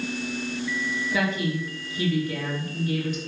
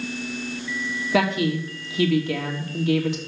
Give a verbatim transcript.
Becky, he began, and gave it